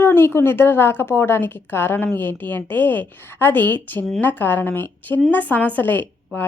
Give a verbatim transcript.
నీకు నిద్ర రాకపోవడానికి కారణం ఏంటి అంటే అది చిన్న కారణమే, చిన్న సమస్యలే